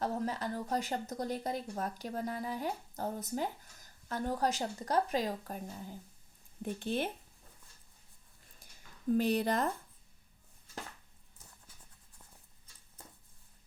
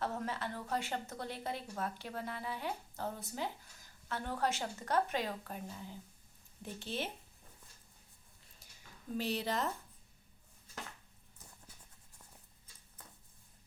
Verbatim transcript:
अब हमें अनोखा शब्द को लेकर एक वाक्य बनाना है और उसमें अनोखा शब्द का प्रयोग करना है। देखिए, मेरा